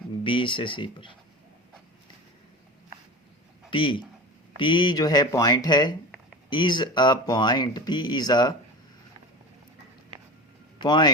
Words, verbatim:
B से सी पर। P P जो है पॉइंट है, is a point, P is a point